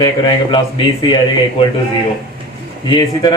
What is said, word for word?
एक rank plus B C आ जाएगा equal to zero. ये इसी तरह